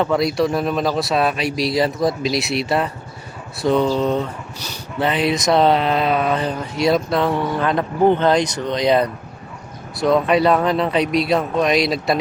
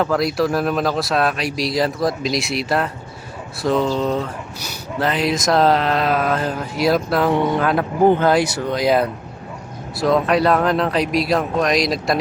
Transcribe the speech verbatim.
Parito na naman ako sa kaibigan ko at binisita. So dahil sa hirap ng hanap buhay, so ayan. So ang kailangan ng kaibigan ko ay nagtanim